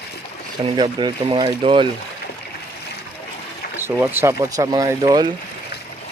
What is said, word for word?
San Gabriel to mga idol. So what's up, what's up mga idol?